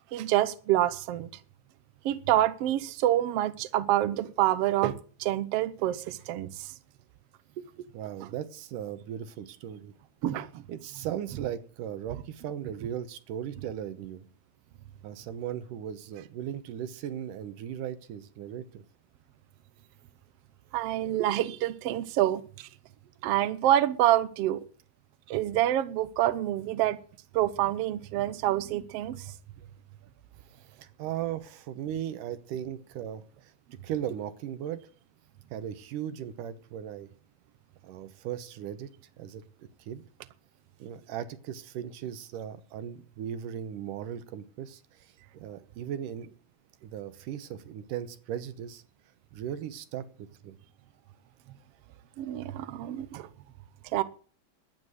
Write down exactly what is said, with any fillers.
He just blossomed. He taught me so much about the power of gentle persistence. Wow, that's a beautiful story. It sounds like uh, Rocky found a real storyteller in you, uh, someone who was uh, willing to listen and rewrite his narrative. I like to think so. And what about you? Is there a book or movie that profoundly influenced how you see things? Uh, for me, I think uh, To Kill a Mockingbird had a huge impact when I uh, first read it as a, a kid. You know, Atticus Finch's uh, unwavering moral compass, uh, even in the face of intense prejudice, really stuck with me. Yeah.